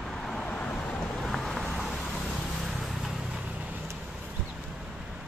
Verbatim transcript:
(no speech)